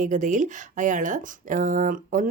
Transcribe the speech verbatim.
വേഗതയിൽ അയാൾ